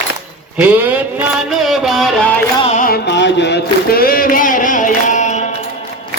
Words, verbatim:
हे ज्ञानोबाराया माझ्या तुकोबाराया